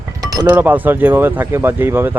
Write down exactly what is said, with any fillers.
অন্যান্য পালসার যেভাবে থাকে বা যেইভাবে